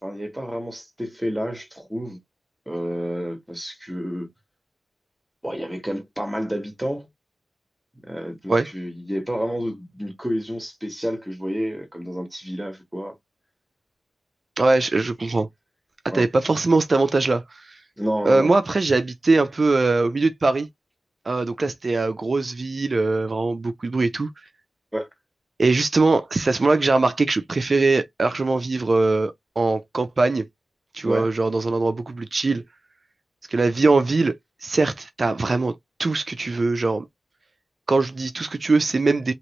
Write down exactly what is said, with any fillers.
Enfin, il n'y avait pas vraiment cet effet-là, je trouve, euh, parce que bon, il y avait quand même pas mal d'habitants, euh, donc Ouais. euh, il n'y avait pas vraiment de- d'une cohésion spéciale que je voyais, euh, comme dans un petit village ou quoi. Ouais, je, je comprends. Ah, t'avais Ouais. pas forcément cet avantage-là. Non, non, Euh, moi, non. après, j'ai habité un peu euh, au milieu de Paris. Euh, donc là, c'était euh, grosse ville, euh, vraiment beaucoup de bruit et tout. Ouais. Et justement, c'est à ce moment-là que j'ai remarqué que je préférais largement vivre euh, en campagne, tu vois, Ouais. genre dans un endroit beaucoup plus chill. Parce que la vie en ville, certes, t'as vraiment tout ce que tu veux. Genre, quand je dis tout ce que tu veux, c'est même des